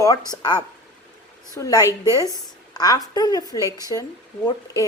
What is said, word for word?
what's up. So like this, after reflection, what